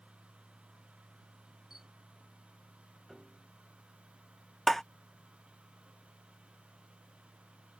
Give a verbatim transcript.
(no speech)